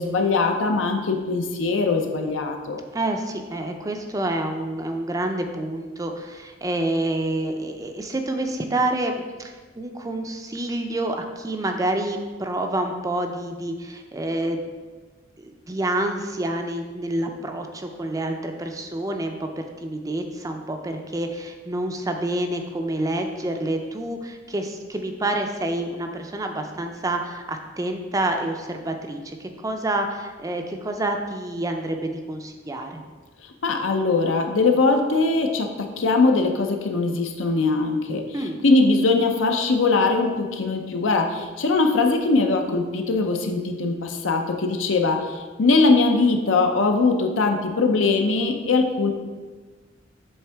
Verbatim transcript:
Sbagliata, ma anche il pensiero è sbagliato. Eh sì, eh, questo è un è un grande punto. Ehm, e se dovessi dare un consiglio a chi magari prova un po' di di ehm, di ansia ne nell'approccio con le altre persone, un po' per timidezza, un po' perché non sa bene come leggerle, tu che s che mi pare sei una persona abbastanza attenta e osservatrice, che cosa ehm, che cosa ti andrebbe di consigliare? Ma allora, delle volte ci attacchiamo delle cose che non esistono neanche, Mh. quindi bisogna far scivolare un pochino di più. Guarda, c'era una frase che mi aveva colpito, che avevo sentito in passato, che diceva: "Nella mia vita ho avuto tanti problemi e alcuni